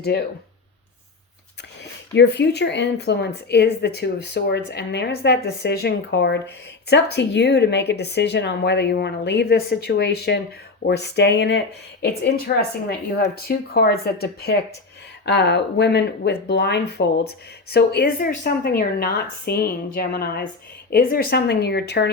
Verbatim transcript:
do. Your future influence is the Two of Swords, and there's that decision card. It's up to you to make a decision on whether you want to leave this situation or stay in it. It's interesting that you have two cards that depict uh, women with blindfolds. So is there something you're not seeing, Geminis? Is there something you're turning